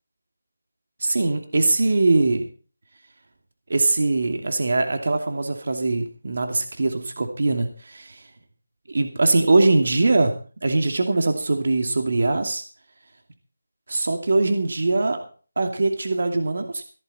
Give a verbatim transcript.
Sim, esse esse, assim, é aquela famosa frase, nada se cria, tudo se copia, né? E, assim, hoje em dia, a gente já tinha conversado sobre, sobre I As, só que hoje em dia a criatividade humana não se